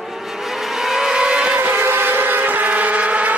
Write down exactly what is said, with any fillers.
(no speech)